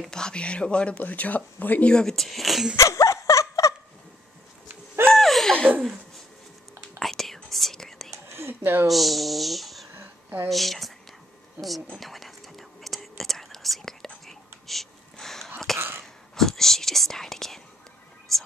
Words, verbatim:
Bobby, I don't want a blowjob. What, you have a dick? I do, secretly. No. Shh. I... She doesn't know. Mm. No one else doesn't know. It's, a, it's our little secret, okay? Shh. Okay, well, she just died again. So